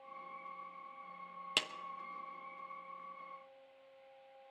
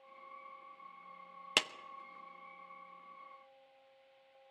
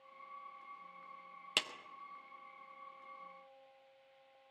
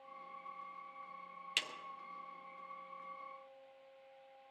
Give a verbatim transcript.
(no speech)